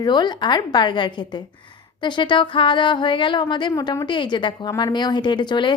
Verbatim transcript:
Role আর burger খেতে। তো সেটাও খাওয়া দাওয়া হয়ে গেল আমাদের মোটামুটি। এই যে দেখো আমার মেয়েও হেঁটে হেঁটে চলে